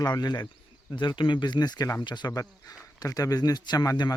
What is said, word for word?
लावलेले आहेत. जर तुम्ही बिझनेस केला आमच्यासोबत तर त्या बिझनेसच्या माध्यमातून